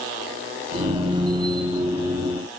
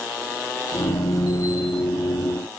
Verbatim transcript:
(no speech)